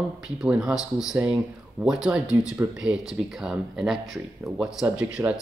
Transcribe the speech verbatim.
People in high school saying, what do I do to prepare to become an actuary? You know, what subject should I